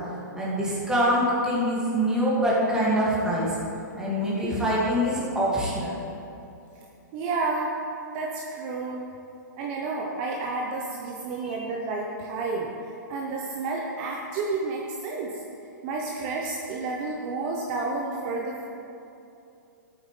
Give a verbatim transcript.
And discount cooking is new but kind of nice. And maybe fighting is optional. Yeah, that's true. And you know, I add the seasoning at the right time, and the smell actually makes sense. My stress level goes down for the